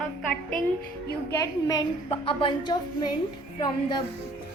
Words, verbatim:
cutting, you get mint, a bunch of mint from the